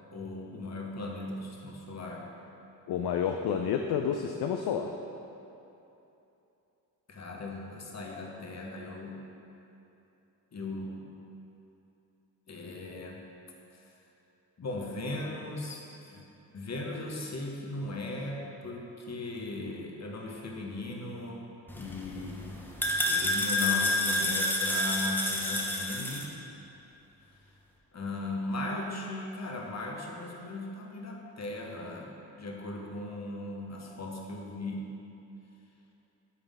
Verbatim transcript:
Ou o maior planeta do sistema solar? O maior planeta do sistema solar. Cara, eu nunca saí da Terra, eu... Eu... É... Bom, Vênus... Vênus eu sei que não é, porque é nome feminino e... Ele não dá uma pra... Marte, cara, Marte é mais ou menos o tamanho da Terra, de acordo com as fotos que eu vi.